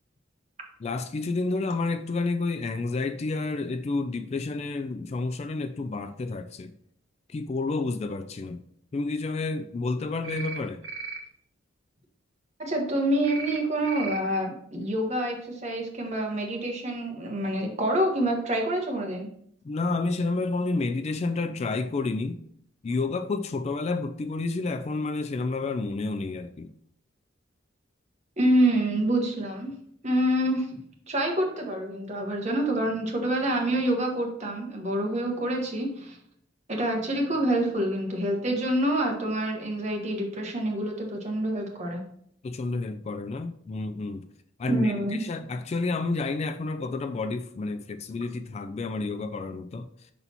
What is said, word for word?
Last কিছুদিন ধরে আমার একটুখানি ওই অ্যাংজাইটি আর একটু ডিপ্রেশনের সমস্যাটা না একটু বাড়তে থাকছে। কি করবো বুঝতে পারছি না। তুমি কিছু আমাকে বলতে পারবে এই ব্যাপারে? আচ্ছা, তুমি এমনি কোনো যোগা এক্সারসাইজ কিংবা মেডিটেশন মানে করো কিংবা ট্রাই করেছো কোনোদিন? না, আমি সেরকম কোনো মেডিটেশনটা ট্রাই করিনি। যোগা খুব ছোটবেলায় ভর্তি করিয়েছিল, এখন মানে সেরকম ভাবে আর মনেও নেই আর কি। হুম, বুঝলাম। উম ট্রাই করতে পারো কিন্তু আবার, জানো তো, কারণ ছোটবেলায় আমিও যোগা করতাম, বড় হয়েও করেছি। এটা অ্যাকচুয়ালি খুব হেল্পফুল কিন্তু হেলথের জন্য, আর তোমার এনজাইটি ডিপ্রেশন এগুলোতে প্রচন্ড হেল্প করে। প্রচন্ড হেল্প করে না? হুম হুম। আর হুম। মেডিটেশন অ্যাকচুয়ালি আমি জানি না এখন আর কতটা বডি মানে ফ্লেক্সিবিলিটি থাকবে আমার যোগা করার মতো।